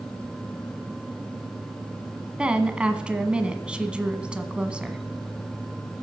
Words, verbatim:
Then, after a minute, she drew still closer.